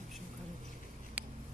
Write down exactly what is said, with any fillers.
Şimdi